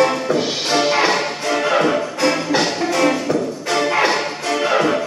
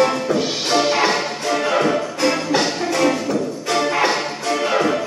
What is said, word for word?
(no speech)